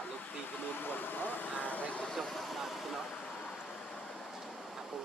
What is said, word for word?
lục tì cái nôn buồn nó à đây là trồng nó